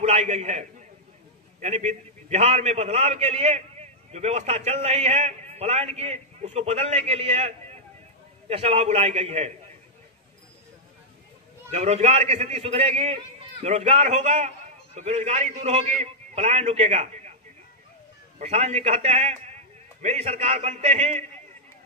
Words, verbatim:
बुलाई गई है। यानी बिहार में बदलाव के लिए जो व्यवस्था चल रही है पलायन की, उसको बदलने के लिए यह सभा बुलाई गई है। जब रोजगार की स्थिति सुधरेगी, रोजगार होगा तो बेरोजगारी दूर होगी, पलायन रुकेगा। प्रधान जी कहते हैं मेरी सरकार बनते ही